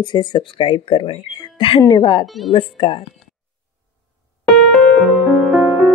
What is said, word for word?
से सब्सक्राइब करवाएं। धन्यवाद। नमस्कार।